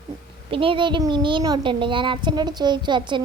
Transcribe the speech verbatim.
പിന്നെ ഇതൊരു മിനി നോട്ടുണ്ട്. ഞാൻ അച്ഛൻ്റെ അടുത്ത് ചോദിച്ചു, അച്ഛൻ